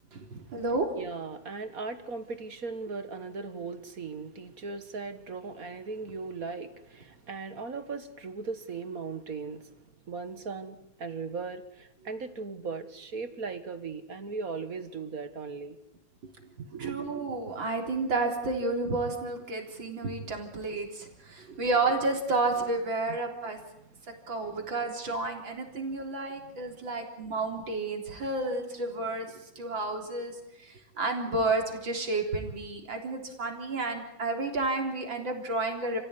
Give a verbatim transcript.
Hello? Yeah, and art competition were another whole scene. Teachers said, draw anything you like, and all of us drew the same mountains one sun, a river, and the two birds shaped like a V, and we always do that only. True, I think that's the universal kid scenery templates. We all just thought we were a pas- sacco because drawing anything you like is like mountains, hills, rivers, to houses, and birds which is shaped in V. I think it's funny, and every time we end up drawing a